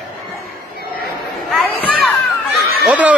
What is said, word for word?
Otra vez.